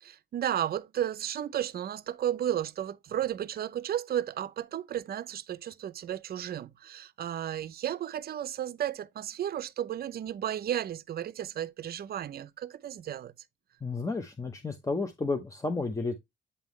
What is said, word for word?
Да, вот, э, совершенно точно у нас такое было, что вот вроде бы человек участвует, а потом признается, что чувствует себя чужим. А, я бы хотела создать атмосферу, чтобы люди не боялись говорить о своих переживаниях. Как это сделать? М, Знаешь, начни с того, чтобы самой делиться